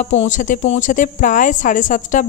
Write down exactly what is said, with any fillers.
পৌঁছাতে পৌঁছাতে প্রায় সাড়ে সাতটা